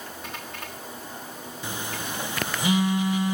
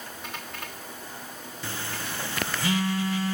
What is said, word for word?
(no speech)